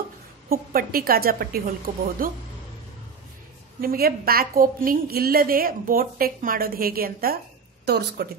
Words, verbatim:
Hook ಪಟ್ಟಿ ಕಾಜಾ ಪಟ್ಟಿ ಹೊಲ್ಕೋಬಹುದು. ನಿಮಗೆ ಬ್ಯಾಕ್ ಓಪನಿಂಗ್ ಇಲ್ಲದೆ ಬೋಟ್ ಟೆಕ್ ಮಾಡೋದು ಹೇಗೆ ಅಂತ ತೋರಿಸ್ಕೊಟ್ಟಿದ್ದೀನಿ.